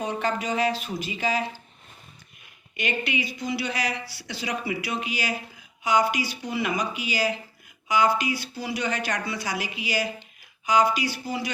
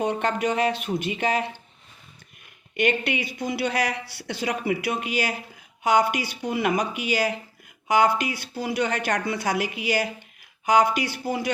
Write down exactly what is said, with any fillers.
और कप जो है सूजी का है। एक टीस्पून जो है सुरख मिर्चों की है, हाफ़ टी स्पून नमक की है, हाफ़ टी स्पून जो है चाट मसाले की है, हाफ़ टी स्पून जो